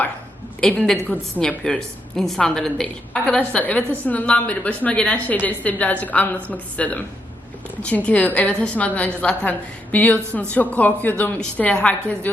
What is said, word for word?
var. Evin dedikodusunu yapıyoruz. İnsanların değil. Arkadaşlar eve taşındığımdan beri başıma gelen şeyleri size birazcık anlatmak istedim. Çünkü eve taşımadan önce zaten biliyorsunuz çok korkuyordum. İşte herkes diyor